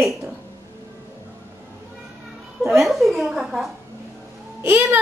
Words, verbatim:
Tá vendo? Ih, meu